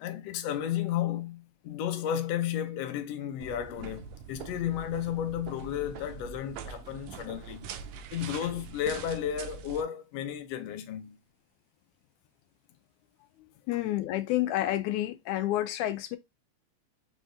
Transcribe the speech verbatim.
And it's amazing how those first steps shaped everything we are today. History reminds us about the progress that doesn't happen suddenly. It grows layer by layer over many generations. Hmm, I think I agree. And what strikes me